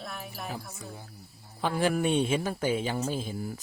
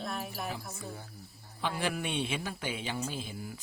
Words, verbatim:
ลายลายเขาเลยความเงินนี่เห็นตั้งแต่ยังไม่เห็น